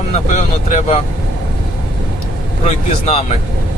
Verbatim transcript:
Вам, напевно, треба пройти з нами